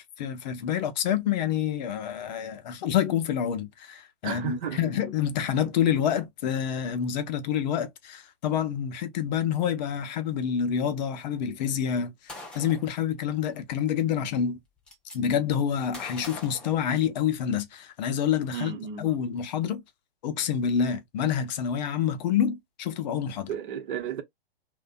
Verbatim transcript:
في في في باقي الأقسام يعني آآ الله يكون في العون، يعني امتحانات طول الوقت، آآ مذاكرة طول الوقت، طبعًا حتّة بقى إن هو يبقى حابب الرياضة، حابب الفيزيا، لازم يكون حابب الكلام ده الكلام ده جدًا عشان بجد هو هيشوف مستوى عالي أوي في هندسة. أنا عايز أقول لك إمم، دخلت إمم. أول محاضرة، أقسم بالله منهج ثانوية عامة كلّه شُفته في أول محاضرة.